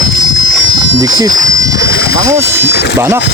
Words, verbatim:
Dikit. Bangus. Banak.